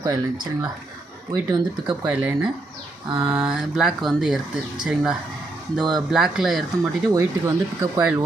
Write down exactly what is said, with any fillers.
Coil line சரிங்களா. White வந்து pickup coil line, black வந்து எர்த்து சரிங்களா. இந்த பிளாக்கில் எர்த்து மாட்டிட்டு ஒயிட்டுக்கு வந்து பிக்கப் காயில்